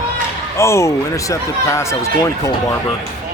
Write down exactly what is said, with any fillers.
Oh, intercepted pass. I was going to Cole Barber.